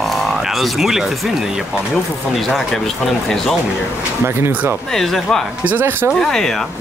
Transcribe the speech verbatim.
Oh, ja, dat is moeilijk te vinden in Japan. Heel veel van die zaken hebben dus gewoon helemaal geen zalm meer. Maak je nu een grap? Nee, dat is echt waar. Is dat echt zo? Ja, ja, ja.